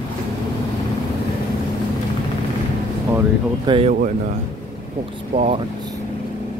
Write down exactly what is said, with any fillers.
Oh, the hotel and uh, Fox Sports.